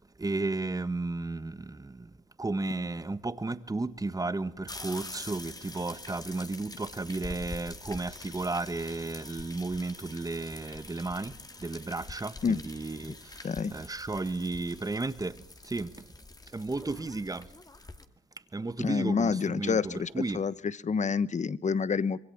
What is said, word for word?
e come, un po' come tutti fare un percorso che ti porta prima di tutto a capire come articolare il movimento delle, delle mani, delle braccia, Mm, quindi ok. eh, sciogli praticamente, sì, è molto fisica, è molto Eh, fisico come immagino, certo, strumento, per rispetto ad cui altri strumenti in cui magari mo-